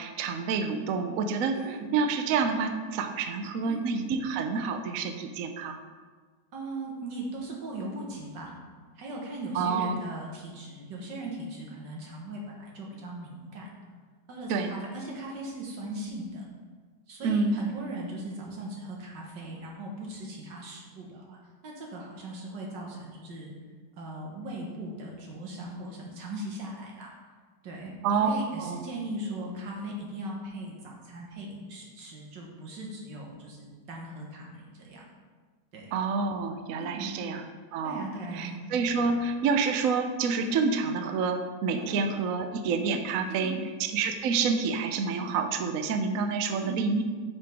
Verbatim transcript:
肠胃蠕动，我觉得那要是这样的话，早晨喝那一定很好，对身体健康。嗯，你都是过犹不及吧。还有看有些人的哦，体质，有些人体质可能肠胃本来就比较敏感，喝了这个咖啡，而对，且咖啡是酸性的，所以很多嗯，人就是早上只喝咖啡，然后不吃其他食物的话，那这个好像是会造成就是呃胃部的灼伤或什么长期下来啦。对，所以也是建议哦，说咖啡一定要配早餐配饮食吃，就不是只有就是单喝咖啡这样。对，哦，原来是这样，对啊，对哦，啊。所以说，要是说就是正常的喝，每天喝一点点咖啡，其实对身体还是蛮有好处的，像您刚才说的利